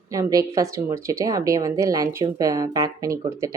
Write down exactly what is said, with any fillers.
நான் பிரேக்ஃபாஸ்ட்டு முடிச்சுட்டு அப்படியே வந்து லஞ்சும் பே பேக் பண்ணி கொடுத்துட்டேன்.